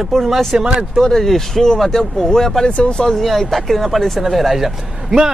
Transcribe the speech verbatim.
Depois de uma semana toda de chuva, tempo ruim, apareceu um solzinho aí. Tá querendo aparecer, na verdade, né? Mano,